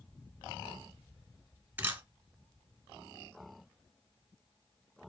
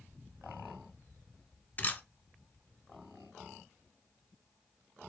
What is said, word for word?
(no speech)